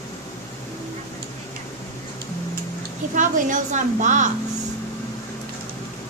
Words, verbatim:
He probably knows I'm Box.